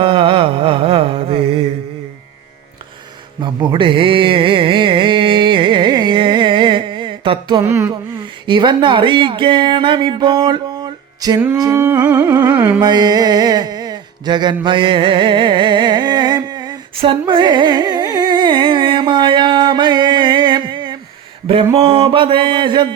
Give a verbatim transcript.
നമ്മുടെ തത്വം ഇവൻ അറിയിക്കണമിപ്പോൾ ചിന്മയേ ജഗന്മയേ സന്മയേ മായാമയേ ബ്രഹ്മോപദേശ